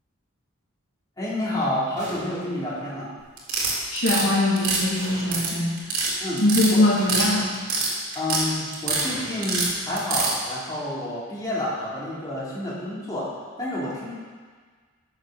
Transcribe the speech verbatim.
哎，你好，好久没有跟你聊天了。是啊，我也觉得可以继续聊天。嗯，你最近过得怎么样？嗯，我最近还好，然后我毕业了，找到了一个新的工作，但是我听